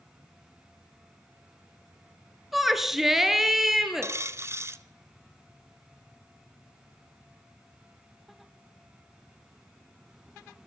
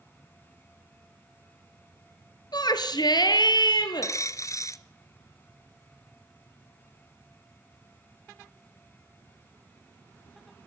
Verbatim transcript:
For shame!